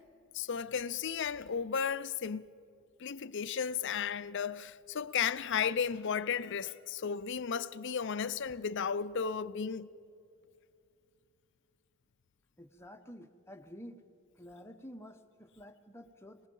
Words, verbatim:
So I can see an over simplifications and uh, so can hide important risks. So we must be honest and without uh, being. Exactly, agreed. Clarity must reflect the truth